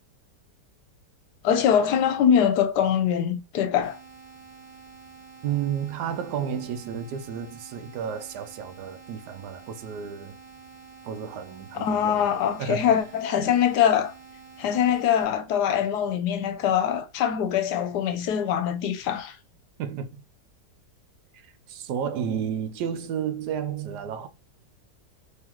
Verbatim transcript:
而且我看到后面有个公园，对吧？嗯，它的公园其实就是只是一个小小的地方罢了，不是不是很很有用。哦，OK，它很像那个，很像那个哆啦 A 梦里面那个胖虎跟小夫每次玩的地方。所以就是这样子了咯。